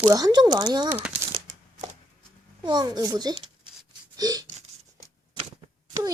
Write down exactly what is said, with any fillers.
뭐야, 한정도 아니야. 왕, 이거 뭐지?